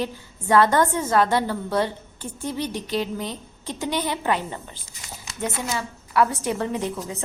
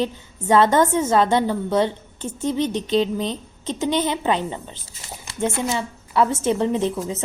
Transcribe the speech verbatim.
ज़्यादा से ज़्यादा नंबर किसी भी डिकेड में कितने हैं प्राइम नंबर्स। जैसे मैं आप, आप इस टेबल में देखोगे